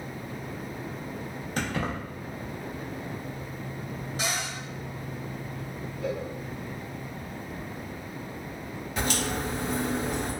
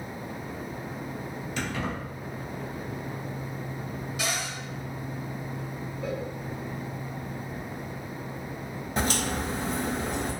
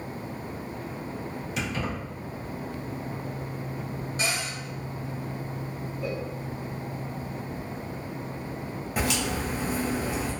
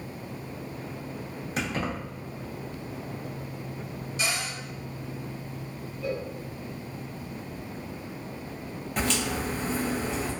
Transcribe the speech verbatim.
(no speech)